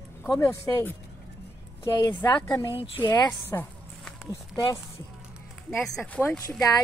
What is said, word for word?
Como eu sei que é exatamente essa espécie, nessa quantidade